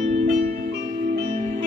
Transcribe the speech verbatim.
(no speech)